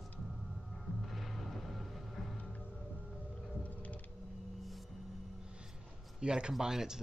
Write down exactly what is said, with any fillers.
You gotta combine it to the